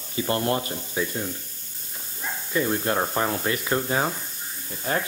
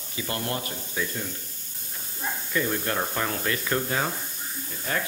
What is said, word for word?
Keep on watching. Stay tuned. Okay, we've got our final base coat down. It actually